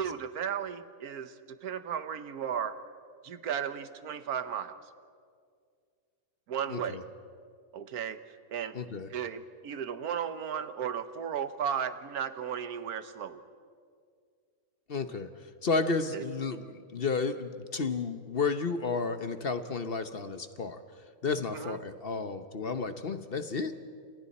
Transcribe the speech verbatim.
The valley is, depending upon where you are, you got at least twenty-five miles one way. Okay. Okay, and okay. either the one oh one or the four oh five, you're not going anywhere slowly. Okay, so I guess yeah, to where you are in the California lifestyle, that's far. That's not far at all. To where I'm like twenty. That's it.